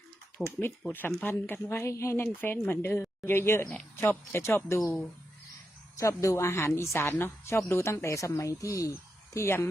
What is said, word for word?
ผูกมิตรผูกสัมพันธ์กันไว้ให้แน่นแฟ้นเหมือนเดิมเยอะๆเนี่ยชอบจะชอบดูชอบดูอาหารอีสานเนาะชอบดูตั้งแต่สมัยที่ที่ยัง